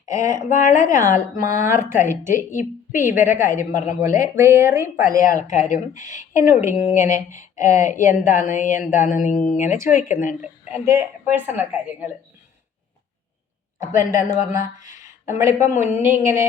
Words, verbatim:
ഏഹ് വളരെ ആത്മാർത്ഥായിട്ട് ഇപ്പം ഇവരെ കാര്യം പറഞ്ഞ പോലെ വേറെയും പല ആൾക്കാരും എന്നോടിങ്ങനെ ഏഹ് എന്താണ് എന്താണെന്നിങ്ങനെ ചോദിക്കുന്നുണ്ട്. എൻ്റെ പേഴ്സണൽ കാര്യങ്ങൾ. അപ്പം എന്താന്ന് പറഞ്ഞാൽ നമ്മളിപ്പം മുന്നേ ഇങ്ങനെ